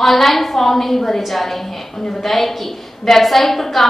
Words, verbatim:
Online form नहीं भरे जा रहे हैं। उन्होंने बताया कि वेबसाइट पर काम